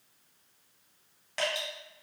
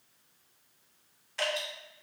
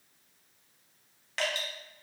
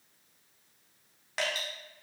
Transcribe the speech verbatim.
(no speech)